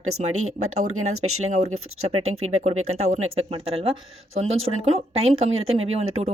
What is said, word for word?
Practice ಮಾಡಿ. But ಅವ್ರಿಗೆ ಏನಾದರೂ ಸ್ಪೆಷಲಿಂಗ್ ಅವ್ರಿಗೆ ಸಪ್ರೇಟಿಂಗ್ ಫೀಡ್ಬ್ಯಾಕ್ ಕೊಡಬೇಕಂತ ಅವ್ರನ್ನೂ ಎಕ್ಸ್ಪೆಕ್ಟ್ ಮಾಡ್ತಾರಲ್ವ. ಸೊ ಒಂದೊಂದು ಸ್ಟೂಡೆಂಟ್ಗೂ ಟೈಮ್ ಕಮ್ಮಿ ಇರುತ್ತೆ, ಮೇ ಬಿ ಒಂದು ಟು ಟು